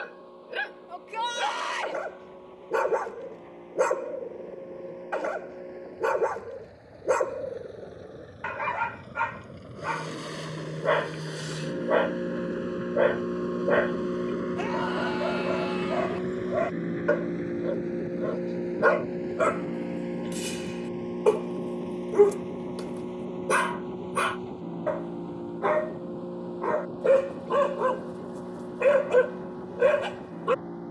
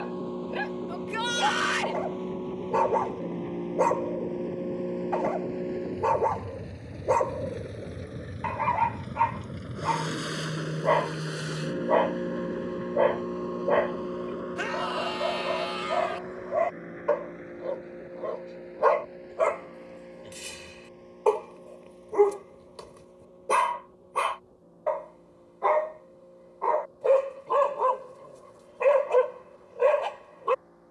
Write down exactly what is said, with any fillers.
Oh, God!